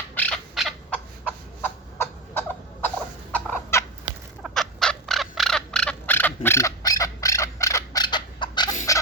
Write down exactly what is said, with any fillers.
(no speech)